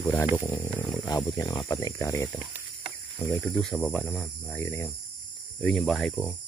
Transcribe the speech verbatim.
Sigurado kung mag-abot yan ng apat na hektarya ito. Hanggang ito doon sa baba naman, malayo na yun. Ayun yung bahay ko.